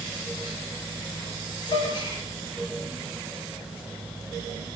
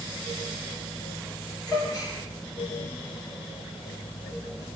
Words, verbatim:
(no speech)